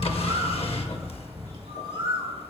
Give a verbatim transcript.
(no speech)